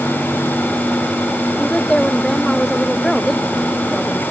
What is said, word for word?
You lived there when Grandma was a little girl, didn't you, Robin?